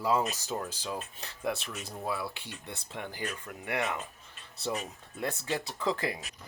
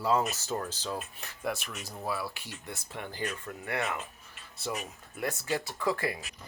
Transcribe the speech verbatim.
long story, so that's the reason why I'll keep this pan here for now. So let's get to cooking.